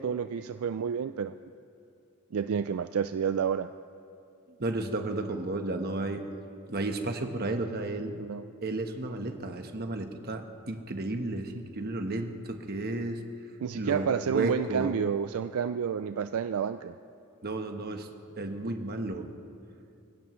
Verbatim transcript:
todo lo que hizo fue muy bien, pero ya tiene que marcharse, ya es la hora. No, yo estoy de acuerdo con vos, ya no hay, no hay espacio por ahí, o sea, él, No. él es una maleta, es una maletota increíble, es increíble lo lento que es, Ni siquiera para lo hacer un buen hueco. cambio, o sea, un cambio ni para estar en la banca. No, no, no, es, es muy malo.